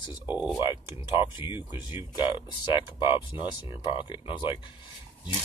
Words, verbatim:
says, oh, I can talk to you because you've got a sack of Bob's nuts in your pocket. And I was like, you